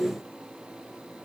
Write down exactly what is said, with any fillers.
(no speech)